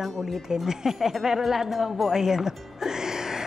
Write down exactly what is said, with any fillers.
ulitin. Pero lahat naman po ay ano.